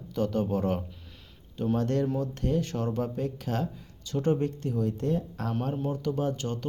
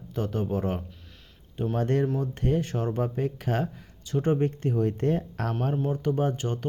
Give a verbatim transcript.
তত বড়। তোমাদের মধ্যে সর্বাপেক্ষা ছোট ব্যক্তি হইতে আমার মর্তবা যত